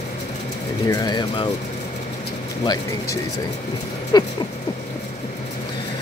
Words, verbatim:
And here I am out lightning chasing.